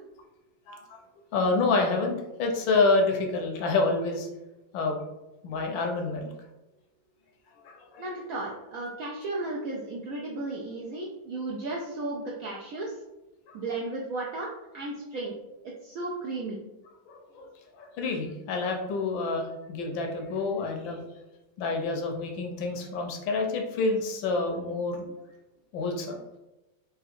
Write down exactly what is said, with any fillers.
Uh, no, I haven't. It's uh, difficult. I always uh, buy almond milk. Not at all. Uh, cashew milk is incredibly easy. You just soak the cashews, blend with water, and strain. It's so creamy. Really, I'll have to uh, give that a go. I love the ideas of making things from scratch. It feels uh, more wholesome.